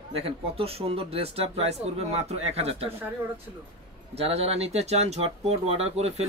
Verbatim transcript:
দেখেন কত সুন্দর ড্রেসটা, প্রাইস পড়বে মাত্র এক হাজার টাকা। যারা যারা নিতে চান ঝটপট অর্ডার করে ফেলুন।